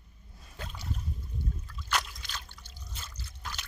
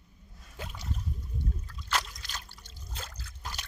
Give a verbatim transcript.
(no speech)